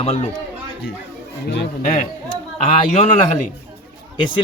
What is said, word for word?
আমার লোক জি হ্যাঁ আ ইয়নো না খালি এসি